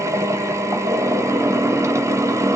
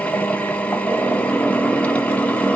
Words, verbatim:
(no speech)